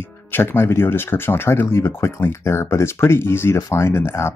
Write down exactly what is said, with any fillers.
check my video description. I'll try to leave a quick link there, but it's pretty easy to find in the app.